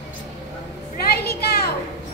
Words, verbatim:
Riley, ikaw!